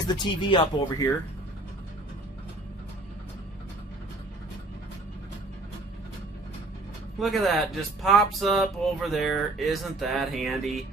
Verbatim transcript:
the T V up over here. Look at that, just pops up over there. Isn't that handy?